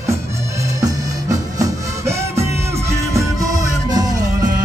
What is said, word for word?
(no speech)